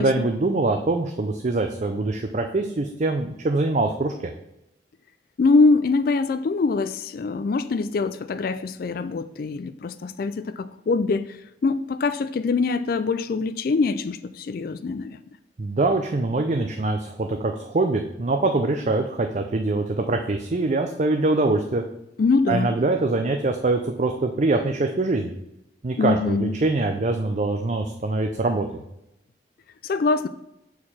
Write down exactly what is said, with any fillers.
Когда-нибудь думала о том, чтобы связать свою будущую профессию с тем, чем занималась в кружке? Ну, иногда я задумывалась, э, можно ли сделать фотографию своей работы или просто оставить это как хобби. Ну, пока все-таки для меня это больше увлечение, чем что-то серьезное, наверное. Да, очень многие начинают с фото как с хобби, но потом решают, хотят ли делать это профессией или оставить для удовольствия. Ну да. А иногда это занятие остается просто приятной частью жизни. Не каждое Мгм. увлечение обязано должно становиться работой. Согласна.